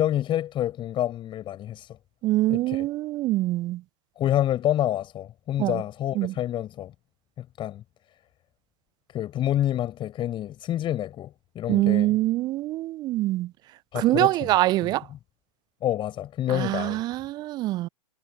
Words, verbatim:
여기 캐릭터에 공감을 많이 했어. 이렇게 음, 고향을 떠나와서 어, 혼자 서울에 음, 살면서 약간 그 부모님한테 괜히 승질 내고 이런 게 음. 다 그렇잖아. 금명이가 아이유야? 어, 맞아. 금명이가 아예. 아,